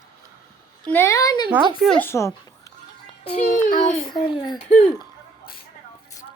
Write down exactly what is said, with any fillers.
Ne oynayacaksın? Ne yapıyorsun? Alsana.